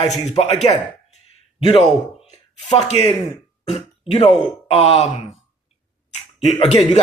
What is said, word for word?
I think, but again, you know, fucking, you know, um, again, you got